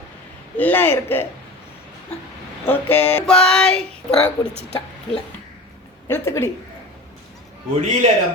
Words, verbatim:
எல்லாம் இருக்குது. Okay bye. குடிச்சிட்டான் இல்லை எழுத்துக்குடி.